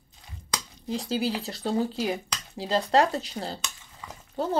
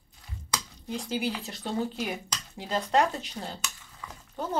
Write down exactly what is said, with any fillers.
Если видите, что муки недостаточно, то можно